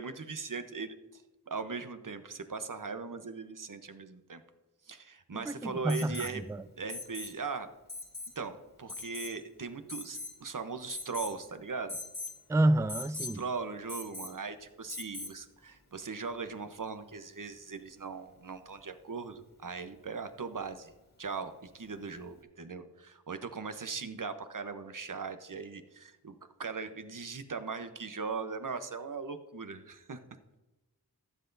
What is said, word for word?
muito viciante. Ele, ao mesmo tempo, você passa raiva, mas ele é viciante ao mesmo tempo. Mas você falou aí de R P G. Ah, então, porque tem muitos os famosos trolls, tá ligado? Aham, uhum, sim. Os trolls no jogo, mano. Aí, tipo assim, você joga de uma forma que às vezes eles não estão de acordo, aí ele pega, ah, tô base, tchau, e quita do jogo, entendeu? Ou então começa a xingar pra caramba no chat, e aí o cara digita mais do que joga. Nossa, é uma loucura.